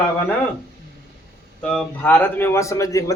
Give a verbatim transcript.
ना तो भारत में वह समझ देख